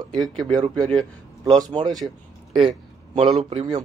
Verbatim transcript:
એક કે બે રૂપિયા જે પ્લસ મળે છે એ મળેલું પ્રીમિયમ